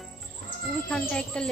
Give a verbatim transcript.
ওইখানটা একটা